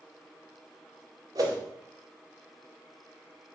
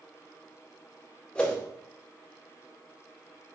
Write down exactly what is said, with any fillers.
(no speech)